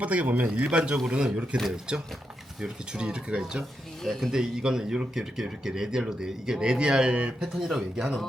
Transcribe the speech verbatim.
혓바닥에 보면 일반적으로는 이렇게 되어 있죠. 이렇게 줄이 어, 이렇게 가 있죠. 네, 근데 이거는 이렇게 이렇게 이렇게 레디알로 돼. 이게 레디알 패턴이라고 얘기하는데